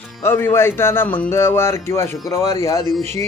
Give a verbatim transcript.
अविवाहितांना मंगळवार किंवा शुक्रवार या दिवशी